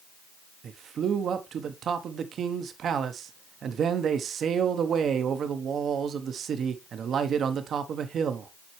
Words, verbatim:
They flew up to the top of the king's palace, and then they sailed away over the walls of the city and alighted on the top of a hill.